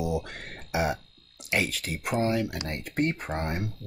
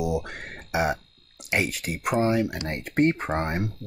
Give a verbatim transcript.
for uh, H D prime and H B prime,